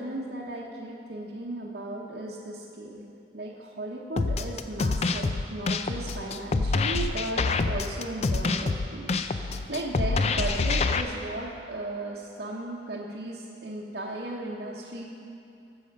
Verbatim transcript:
challenge that I keep thinking about is the scale. Like Hollywood is massive, not just financially, but also in terms of reach. Like their budget is what uh, some countries' entire industry